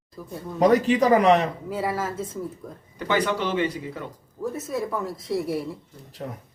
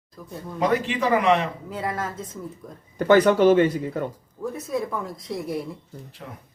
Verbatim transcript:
ਸੋ ਫਿਰ ਹੁਣ ਮਾਤਾ ਕੀ ਤੁਹਾਡਾ ਨਾਂ ਆ? ਮੇਰਾ ਨਾਮ ਜਸਮੀਤ ਕੌਰ। ਤੇ ਭਾਈ ਸਾਹਿਬ ਕਦੋਂ ਗਏ ਸੀਗੇ ਘਰੋਂ? ਉਹ ਤੇ ਸਵੇਰੇ ਪੌਣੇ ਛੇ ਗਏ ਨੇ। ਅੱਛਾ।